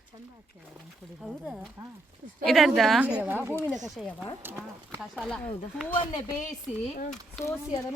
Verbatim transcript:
ಹೂವನ್ನೇ ಬೇಯಿಸಿ ಸೋಸಿ ಅದನ್ನು